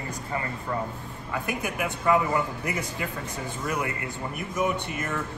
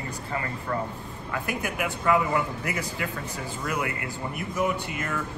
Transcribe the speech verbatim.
is coming from. I think that that's probably one of the biggest differences really is when you go to your